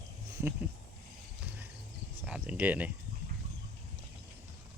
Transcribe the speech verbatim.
สะอาดจังเกตนี่